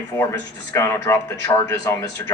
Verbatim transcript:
Before Mister Toscano dropped the charges on Mister